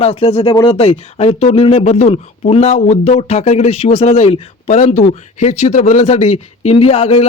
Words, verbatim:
सत्ता असल्याचं ते बोलत आहे आणि तो निर्णय बदलून पुन्हा उद्धव ठाकरेंकडे शिवसेना जाईल. परंतु हे चित्र बदलण्यासाठी इंडिया आघाडीला